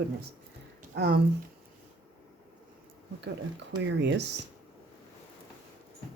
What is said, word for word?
Goodness. Um, we've got Aquarius.